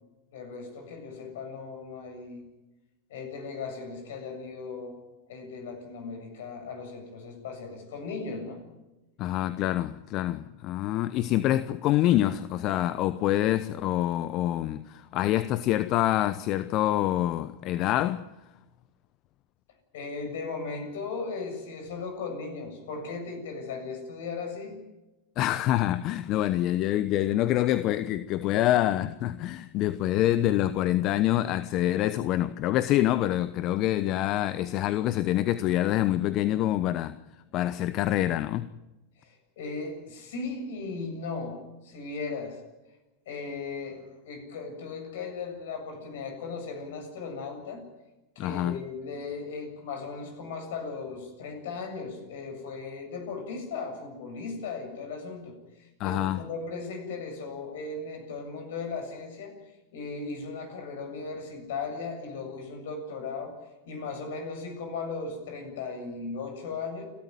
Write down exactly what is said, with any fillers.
De resto que yo sepa, no, no hay eh, delegaciones que hayan ido eh, de Latinoamérica a los centros espaciales con niños, ¿no? Ah, claro, claro. Ah, y siempre es con niños, o sea, o puedes, o, o hay hasta cierta, cierta edad. Eh, de momento, eh, sí es solo con niños. ¿Por qué te interesaría estudiar así? No, bueno, yo, yo- yo- yo no creo que, pue- que- que pueda, después de, de los cuarenta años, acceder a eso. Bueno, creo que sí, ¿no? Pero creo que ya ese es algo que se tiene que estudiar desde muy pequeño como para, para hacer carrera, ¿no? Eh, sí y no, si vieras. Eh, eh, co- tuve que la, la oportunidad de conocer a un astronauta que Ajá. le, eh, más o menos como hasta los treinta años eh, fue deportista, futbolista y todo el asunto. Después el Ajá. hombre se interesó en, en todo el mundo de la ciencia, eh, hizo una carrera universitaria y luego hizo un doctorado y más o menos sí como a los treinta y ocho años